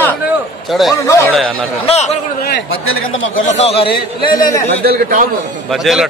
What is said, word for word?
చూడే అన్న బద్దెలకి మా గొల్లసావు గారి బద్దెలకి టాప్ బద్దెల